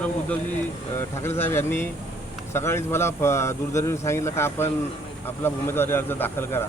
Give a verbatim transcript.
उद्धवजी ठाकरे साहेब यांनी सकाळीच मला दूरध्वनीवर सांगितलं का आपण आपला उमेदवारी अर्ज दाखल करा